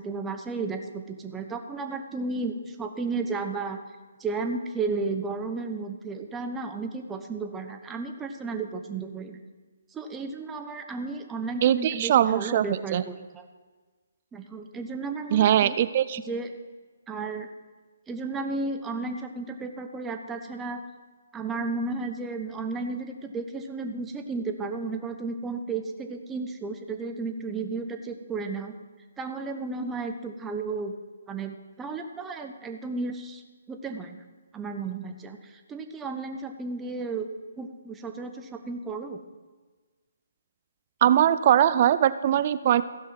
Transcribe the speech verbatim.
বা বাসায় রিল্যাক্স করতে ইচ্ছে করে, তখন আবার তুমি শপিং এ যাবা জ্যাম খেলে গরমের মধ্যে, ওটা না অনেকেই পছন্দ করে না, আমি পার্সোনালি পছন্দ করি না। সো এই জন্য আমার আমি অনলাইন শপিংটা এটাই বেশ ভালো সমস্যা হয়ে প্রেফার যায়। করি। এখন এই জন্য আমার মনে হ্যাঁ, হয় এটাই স যে আর এই জন্য আমি অনলাইন শপিংটা প্রেফার করি। আর তাছাড়া আমার মনে হয় যে অনলাইনে যদি একটু দেখে শুনে বুঝে কিনতে পারো, মনে করো তুমি কোন পেজ থেকে কিনছো সেটা যদি তুমি একটু রিভিউটা চেক করে নাও, তাহলে মনে হয় একটু ভালো, মানে তাহলে মনে হয় একদম নিরাশ হতে হয় না। আমার মনে হয় যা, তুমি কি অনলাইন শপিং দিয়ে খুব সচরাচর শপিং করো? আমার করা হয়, বাট তোমার এই পয়েন্ট